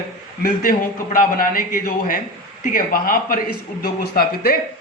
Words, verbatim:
मिलते हों कपड़ा बनाने के जो है, ठीक है, वहां पर इस उद्योग को स्थापित